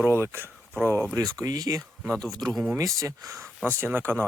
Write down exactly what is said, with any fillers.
Ролик про обрізку її в другому місці у нас є на каналі.